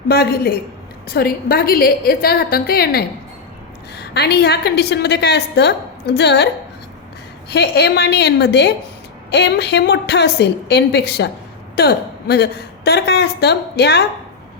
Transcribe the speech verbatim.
भागिले सॉरी भागिले याचा घातांक एन आहे. आणि ह्या कंडिशनमध्ये काय असतं, जर हे एम आणि एनमध्ये एम हे मोठं असेल एनपेक्षा तर म्हणजे तर काय असतं, या